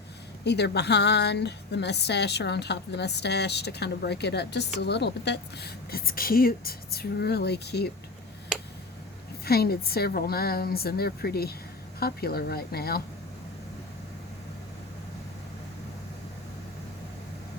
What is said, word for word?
either behind the mustache or on top of the mustache to kind of break it up just a little. But that's, that's cute. It's really cute. I've painted several gnomes and they're pretty popular right now.